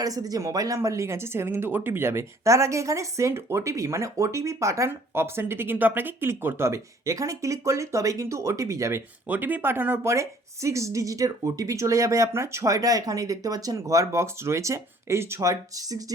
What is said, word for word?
কার্ডের সাথে যে মোবাইল নাম্বার লিঙ্ক আছে সেখানে কিন্তু ওটিপি যাবে। তার আগে এখানে সেন্ড ওটিপি মানে ওটিপি পাঠান অপশানটিতে কিন্তু আপনাকে ক্লিক করতে হবে। এখানে ক্লিক করলে তবেই কিন্তু ওটিপি যাবে। ওটিপি পাঠানোর পরে সিক্স ডিজিটের ওটিপি চলে যাবে আপনার। ছয়টা এখানেই দেখতে পাচ্ছেন ঘর বক্স রয়েছে, এই ছয় সিক্স